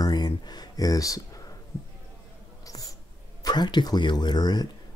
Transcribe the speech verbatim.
is practically illiterate,